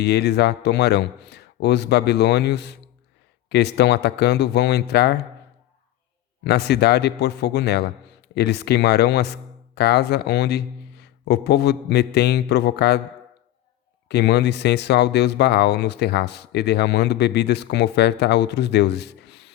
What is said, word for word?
e eles a tomarão. Os babilônios que estão atacando vão entrar na cidade e pôr fogo nela. Eles queimarão as casas onde o povo me tem provocado, queimando incenso ao deus Baal nos terraços e derramando bebidas como oferta a outros deuses.